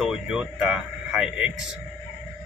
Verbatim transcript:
Toyota Hilux